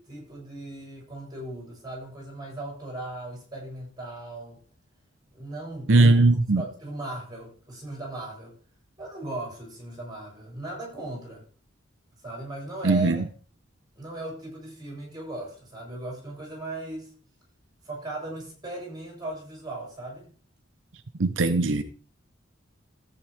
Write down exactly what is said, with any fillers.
tipo de conteúdo, sabe? Uma coisa mais autoral, experimental, não do Hum, tipo Marvel, os filmes da Marvel. Eu não gosto dos filmes da Marvel, nada contra, sabe? Mas não uhum, é, não é o tipo de filme que eu gosto, sabe? Eu gosto de uma coisa mais focada no experimento audiovisual, sabe? entendi.